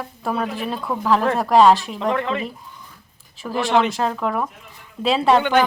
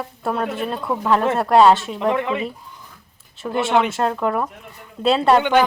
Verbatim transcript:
তোমরা দুজনে খুব ভালো থাকো, আশীর্বাদ করি, সুখে সংসার করো। দেন তারপর